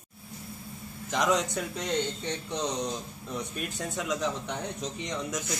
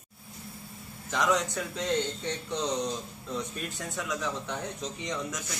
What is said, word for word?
चारों एक्सेल पे एक एक स्पीड सेंसर लगा होता है जो कि अंदर से